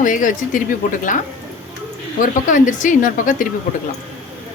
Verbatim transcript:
வேக வச்சு திருப்பி போட்டுக்கலாம். ஒரு பக்கம் வெந்துருச்சு, இன்னொரு பக்கம் திருப்பி போட்டுக்கலாம்.